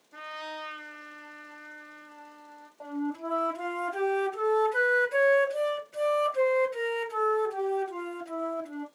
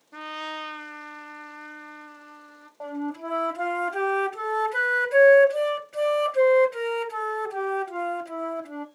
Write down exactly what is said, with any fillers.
(no speech)